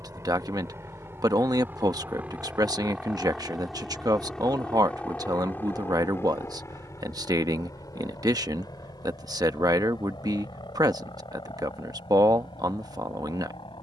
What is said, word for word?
to the document, but only a postscript expressing a conjecture that Chichakov's own heart would tell him who the writer was, and stating, in addition, that the said writer would be present at the governor's ball on the following night.